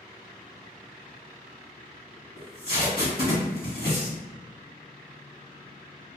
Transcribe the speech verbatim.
(no speech)